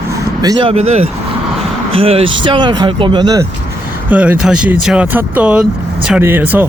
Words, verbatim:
왜냐하면은 어, 시장을 갈 거면은 어, 다시 제가 탔던 자리에서